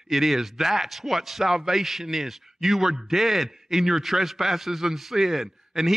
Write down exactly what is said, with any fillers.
it is. That's what salvation is. You were dead in your trespasses and sin. And he